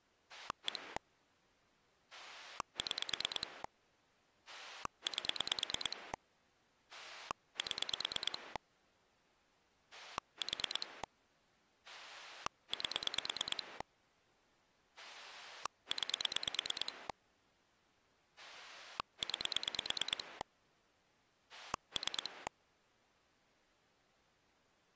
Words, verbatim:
(no speech)